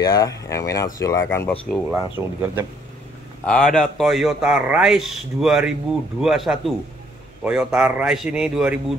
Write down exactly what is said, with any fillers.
Ya, yang minat silakan bosku, langsung digercep. Ada Toyota Rise dua ribu dua puluh satu. Toyota Rise ini dua ribu